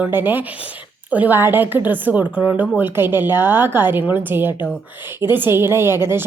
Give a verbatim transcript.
അതുകൊണ്ട് തന്നെ ഒരു വാടകയ്ക്ക് ഡ്രസ്സ് കൊടുക്കണോണ്ടും ഓൽക്ക് അതിൻ്റെ എല്ലാ കാര്യങ്ങളും ചെയ്യാം കേട്ടോ. ഇത് ചെയ്യണ ഏകദേശം